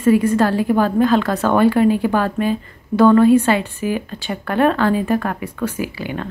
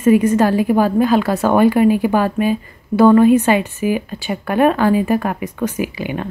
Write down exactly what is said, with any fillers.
इस तरीके से डालने के बाद में हल्का सा ऑयल करने के बाद में दोनों ही साइड से अच्छा कलर आने तक आप इसको सेक लेना।